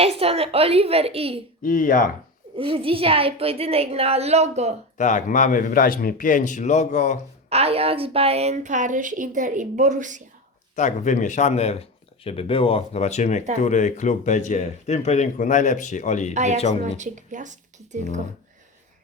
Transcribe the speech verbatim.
Z tej strony Oliver i... I ja. Dzisiaj pojedynek na logo. Tak, mamy, wybraliśmy pięć logo. Ajax, Bayern, Paryż, Inter i Borussia. Tak, wymieszane, żeby było. Zobaczymy, tak, który klub będzie w tym pojedynku najlepszy. Oli, Ajax wyciągnij. Ajax ma trzy gwiazdki tylko. No.